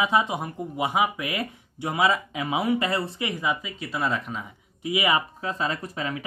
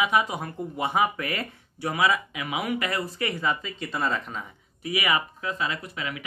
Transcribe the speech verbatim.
था, तो हमको वहां पे जो हमारा अमाउंट है उसके हिसाब से कितना रखना है। तो ये आपका सारा कुछ पैरामीटर